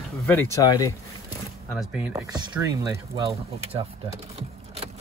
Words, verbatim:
very tidy and has been extremely well looked after.